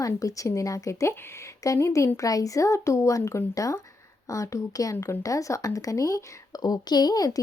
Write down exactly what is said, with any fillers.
అనిపించింది నాకైతే. కానీ దీని ప్రైస్ టూ అనుకుంటా, టూ కే అనుకుంటా. సో అందుకని ఓకే